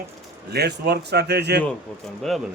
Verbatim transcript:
Less work સાથે છે, બરાબર.